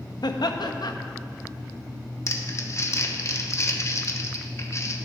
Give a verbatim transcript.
(no speech)